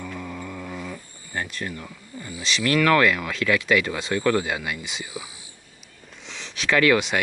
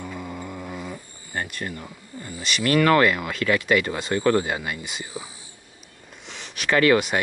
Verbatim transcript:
なんちゅうの、あの市民農園を開きたいとかそういうことではないんですよ。光を遮